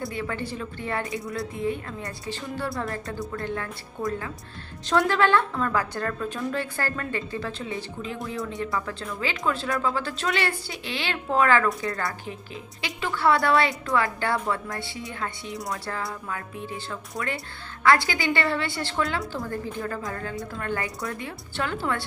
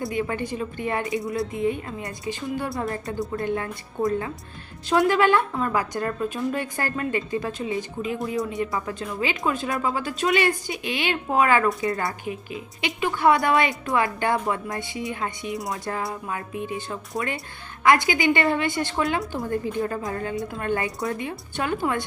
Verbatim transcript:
দিয়ে পাঠিয়েছিল প্রিয়ার, এগুলো দিয়েই আমি আজকে সুন্দরভাবে একটা দুপুরের লাঞ্চ করলাম। সন্ধ্যেবেলা আমার বাচ্চারা প্রচণ্ড এক্সাইটমেন্ট, দেখতেই পাচ্ছ লেজ ঘুরিয়ে ঘুরিয়ে ও নিজের পাপার জন্য ওয়েট করছিল, আর পাপা তো চলে এসছে। এরপর আর ওকে রাখে কে, একটু খাওয়া দাওয়া, একটু আড্ডা, বদমাইশি, হাসি মজা, মারপিট এসব করে আজকে দিনটা এভাবে শেষ করলাম। তোমাদের ভিডিওটা ভালো লাগলে তোমরা লাইক করে দিও। চলো তোমাদের